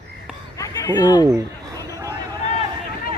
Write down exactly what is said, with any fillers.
Oh.